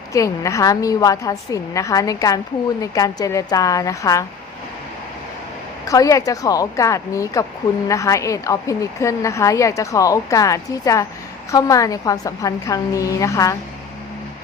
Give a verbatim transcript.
เก่งนะคะมีวาทศิลป์นะคะในการพูดในการเจรจานะคะเขาอยากจะขอโอกาสนี้กับคุณนะคะ Eight of Pentacles นะคะอยากจะขอโอกาสที่จะเข้ามาในความสัมพันธ์ครั้งนี้นะคะ